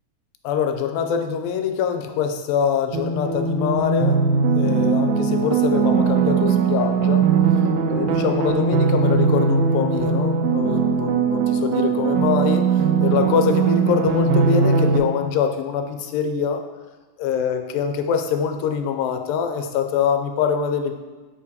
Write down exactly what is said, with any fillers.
Allora, giornata di domenica, anche questa giornata di mare, ehm, anche se forse avevamo cambiato spiaggia. Ehm, diciamo la domenica me la ricordo un po' meno, non non non ti so dire come mai, e la cosa che mi ricordo molto bene è che abbiamo mangiato in una pizzeria, ehm, che anche questa è molto rinomata, è stata mi pare una delle